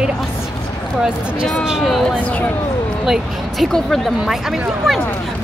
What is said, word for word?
us for us to just no, chill and like, like take over the mic. I mean, we weren't